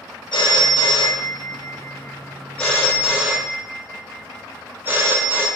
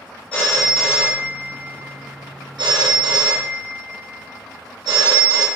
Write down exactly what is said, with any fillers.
(no speech)